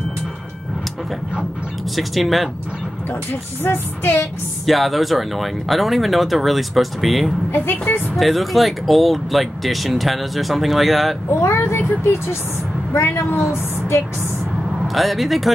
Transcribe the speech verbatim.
Okay. sixteen men. Don't touch the sticks. Yeah, those are annoying. I don't even know what they're really supposed to be. I think they're supposed They look to be like old, like, dish antennas or something like that. Or they could be just random little sticks. I mean, they could